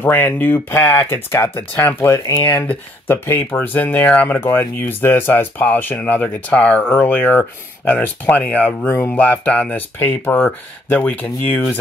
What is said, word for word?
brand new pack. It's got the template and the papers in there. I'm going to go ahead and use this. I was polishing another guitar earlier, and there's plenty of room left on this paper that we can use.